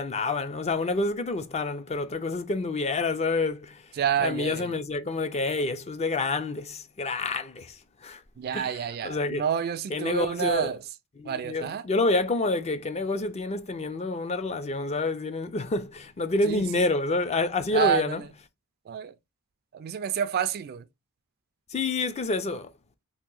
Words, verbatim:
andaban. O sea, una cosa es que te gustaran, pero otra cosa es que anduvieras, ¿sabes? Ya, A mí ya, ya se me decía como de que, hey, eso es de grandes, grandes. ya, ya, ya. O sea, que, No, yo sí ¿qué tuve negocio? unas varias, Yo, ¿ah? yo lo veía como de que, ¿qué negocio tienes teniendo una relación, ¿sabes? Tienes, no tienes ni Sí, sí. dinero, ¿sabes? A- Así yo lo veía, ¿no? Ándale. Ay, a mí se me hacía fácil, güey. Sí, es que es eso.